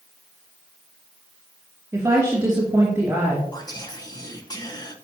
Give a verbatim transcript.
If I should disappoint the eye, whatever you do,